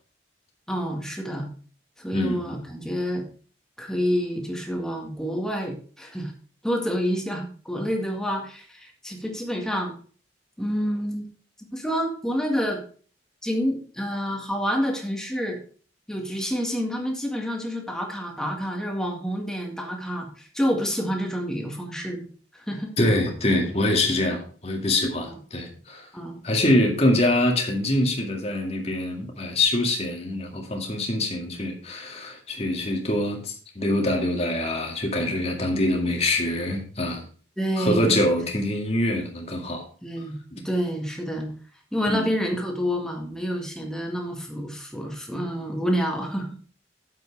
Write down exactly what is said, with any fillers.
嗯，是的，所以我嗯。感觉可以就是往国外多走一下。国内的话，其实基本上，嗯，怎么说？国内的景呃好玩的城市有局限性，他们基本上就是打卡打卡，就是网红点打卡。就我不喜欢这种旅游方式。对对，我也是这样，我也不喜欢。对，啊，还是更加沉浸式的在那边呃休闲，然后放松心情，去去去多溜达溜达呀，去感受一下当地的美食啊，喝喝对酒，听听音乐可能更好。对对，是的，因为那边嗯。人口多嘛，没有显得那么浮浮浮嗯无聊。